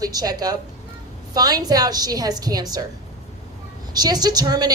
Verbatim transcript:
checkup, finds out she has cancer. She has to terminate